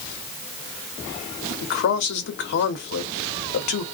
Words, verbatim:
It crosses the conflict of two